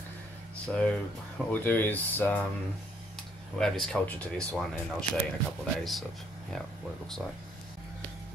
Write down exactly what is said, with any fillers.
So what we'll do is um, we'll add this culture to this one, and I'll show you in a couple of days of how what it looks like.